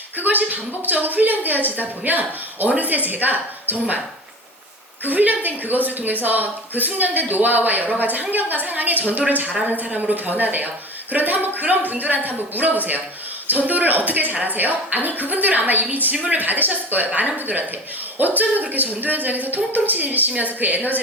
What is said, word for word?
그것이 반복적으로 훈련되어지다 보면 어느새 제가 정말 그 훈련된 그것을 통해서 그 숙련된 노하우와 여러 가지 환경과 상황에 전도를 잘하는 사람으로 변화돼요. 그런데 한번 그런 분들한테 한번 물어보세요. 전도를 어떻게 잘하세요? 아니, 그분들은 아마 이미 질문을 받으셨을 거예요. 많은 분들한테. 어쩌면 그렇게 전도 현장에서 통통 치시면서 그 에너지를